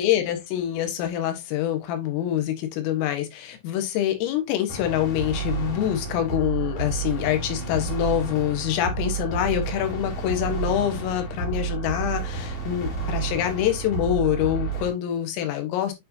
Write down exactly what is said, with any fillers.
ter, assim, a sua relação com a música e tudo mais, você intencionalmente busca algum, assim, artistas novos já pensando: "Ai, eu quero alguma coisa nova pra me ajudar, hum, pra chegar nesse humor", ou quando, sei lá, eu gosto